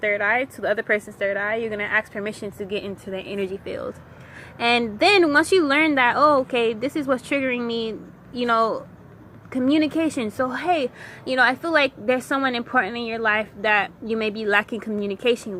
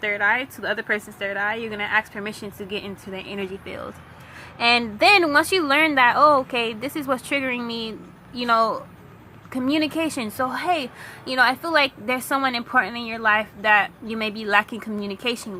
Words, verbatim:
third eye to the other person's third eye, you're gonna ask permission to get into the energy field. And then once you learn that, oh, okay, this is what's triggering me, you know, communication. So hey, you know, I feel like there's someone important in your life that you may be lacking communication with.